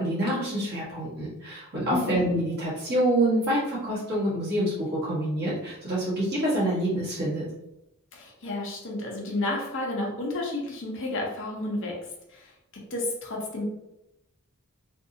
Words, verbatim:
kulinarischen Schwerpunkten. Und oft werden Meditation, Weinverkostung und Museumsbesuche kombiniert, sodass wirklich jeder sein Erlebnis findet. Ja, stimmt. Also die Nachfrage nach unterschiedlichen Pilgererfahrungen wächst. Gibt es trotzdem